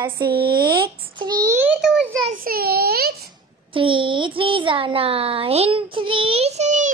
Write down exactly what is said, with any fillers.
Six. Three twos are six. Three threes are nine. Three three.